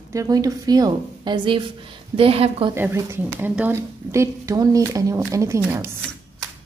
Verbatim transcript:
They're going to feel as if they have got everything and don't they don't need any anything else.